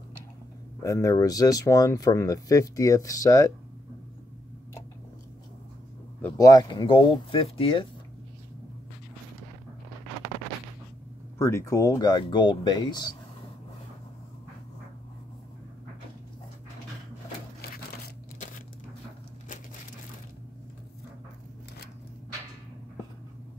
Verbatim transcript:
Then there was this one from the fiftieth set. The black and gold fiftieth. Pretty cool, got gold base.